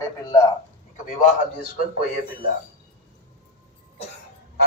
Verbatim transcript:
పిల్ల, ఇక వివాహం చేసుకొని పోయే పిల్ల.